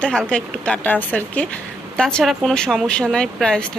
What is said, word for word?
হালকা একটু কাটা আছে আর কি, তাছাড়া কোনো সমস্যা নাই। প্রাইস